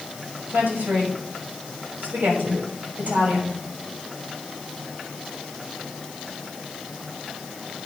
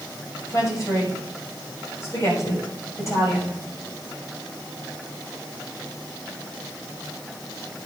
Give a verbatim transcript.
twenty-three. Spaghetti, Italian.